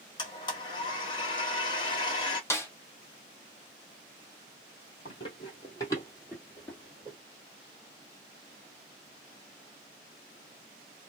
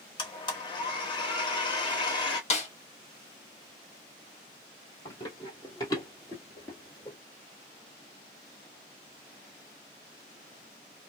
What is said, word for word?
(no speech)